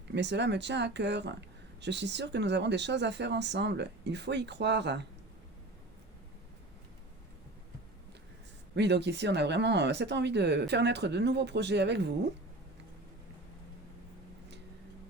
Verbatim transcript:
Mais cela me tient à cœur. Je suis sûre que nous avons des choses à faire ensemble. Il faut y croire. Oui, donc ici, on a vraiment cette envie de faire naître de nouveaux projets avec vous.